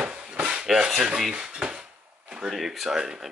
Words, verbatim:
yeah, it should be pretty exciting.